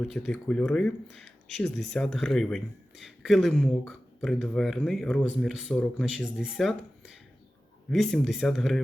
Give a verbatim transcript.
кольори шістдесят гривень. Килимок придверний, розмір сорок на шістдесят, вісімдесят гривень.